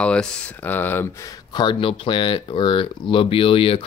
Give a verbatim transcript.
um, cardinal plant or lobelia